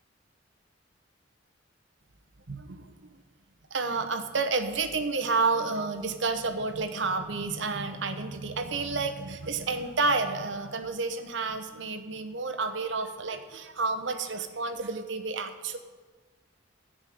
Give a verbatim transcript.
Uh, after everything we have uh, discussed about like hobbies and identity, I feel like this entire uh, conversation has made me more aware of like how much responsibility we actually